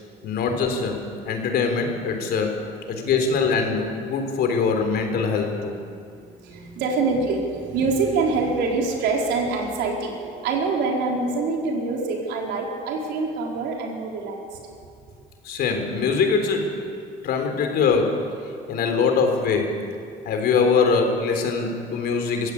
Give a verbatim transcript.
not just uh, entertainment, it's uh, educational and good for your mental health too. Definitely. Music can help reduce stress and anxiety. I know when I'm listening to music I like, I feel calmer and more relaxed. Same. Music it's a dramatic uh, in a lot of way. Have you ever uh, listened to music